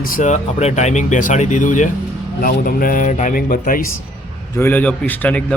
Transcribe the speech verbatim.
આપણે ટાઈમિંગ બેસાડી દીધું છે. લાવ હું તમને ટાઈમિંગ બતાવીશ, જોઈ લેજો. પિસ્ટન એકદમ